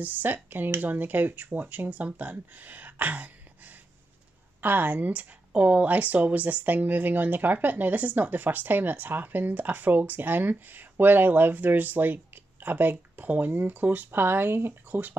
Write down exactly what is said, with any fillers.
sick and he was on the couch watching something, and, and all I saw was this thing moving on the carpet. Now, this is not the first time that's happened. A frog's get in. Where I live, there's like a big pond close by, close